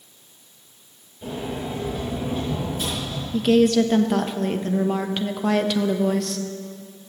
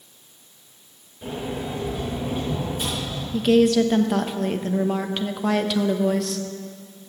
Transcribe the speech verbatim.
He gazed at them thoughtfully, then remarked in a quiet tone of voice,